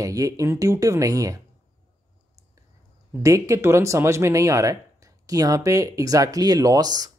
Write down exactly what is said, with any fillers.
ये इंट्यूटिव नहीं है, देख के तुरंत समझ में नहीं आ रहा है कि यहाँ पे एग्जैक्टली ये लॉस